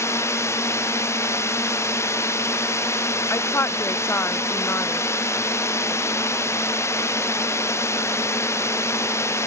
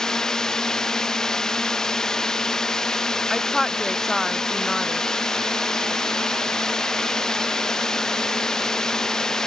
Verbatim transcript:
I caught Drake's eye and nodded.